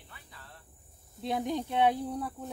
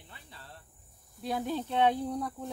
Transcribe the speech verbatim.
Vian din kaya yung nakula.